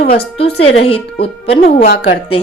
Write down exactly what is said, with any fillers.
वस्तु से रहित उत्पन्न हुआ करते हैं।